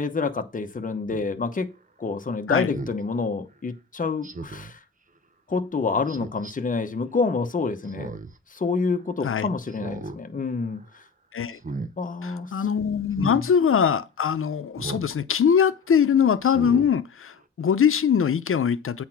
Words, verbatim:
えづらかったりするんで、ま、結構そのダはい。イレクトにものを言っちゃうそうです。ことはあるのかもそうです。しれないし、向こうもそうですね。はい。そういうことはい。かもしれないですね。うん。ええ。はい。ああ、あの、まずうん。は、あの、はい。そうですね、気になっているのは多うん。分、ご自身の意見を言ったと